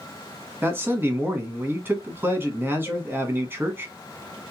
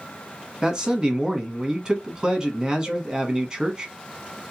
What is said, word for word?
That Sunday morning, when you took the pledge at Nazareth Avenue Church,